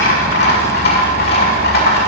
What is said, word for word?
(no speech)